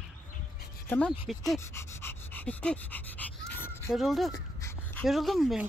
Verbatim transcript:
Tamam, bitti. Bitti. Yoruldu. Yoruldun mu benim